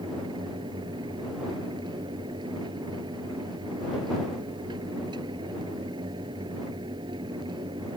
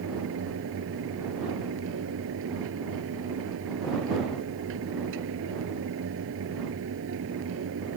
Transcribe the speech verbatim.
(no speech)